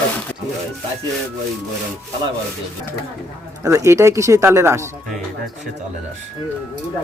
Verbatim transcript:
এটাই কি সেই তালের আঁশ? হ্যাঁ, এটা হচ্ছে তালের আঁশ।